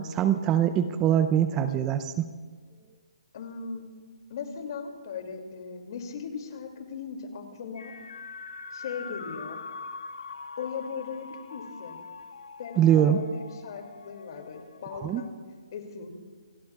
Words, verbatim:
Sen bir tane ilk olarak neyi tercih edersin? Imm, mesela, böyle, eee, neşeli bir şarkı deyince aklıma şey geliyor, Oya Bora'yı bilir misin? Cem Biliyorum. Karaca diye bir şarkıları var, böyle, Balkan Esin.